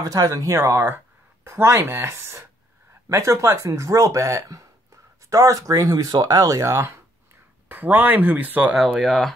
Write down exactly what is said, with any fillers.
advertising here are Primus, Metroplex and Drillbit, Starscream, who we saw earlier, Prime, who we saw earlier,